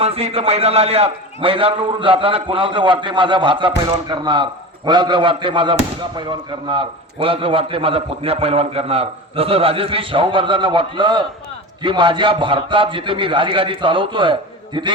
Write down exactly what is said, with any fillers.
माणसं इथं मैदानाला आल्यात मैदानावरून जाताना कोणाला तर वाटते माझा भाचा पैलवान करणार, कोणाला तर वाटते माझा मुलगा पैलवान करणार, कोणाला तर वाटते माझा पुतण्या पैलवान करणार। तसं राजश्री शाहू महाराजांना वाटलं की माझ्या भारतात जिथे मी गाडी गाडी चालवतोय